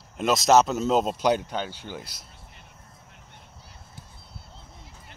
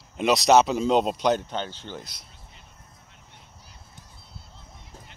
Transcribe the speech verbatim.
and they'll stop in the middle of a play to tie the shoelace.